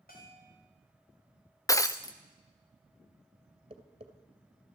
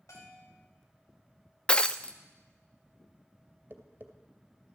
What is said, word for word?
(no speech)